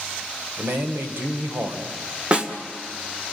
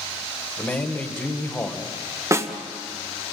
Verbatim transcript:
The man made Junior hard.